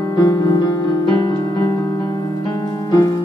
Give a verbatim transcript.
(no speech)